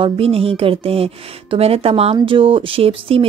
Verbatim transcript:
और भी नहीं करते हैं। तो मैंने तमाम जो शेप्स थी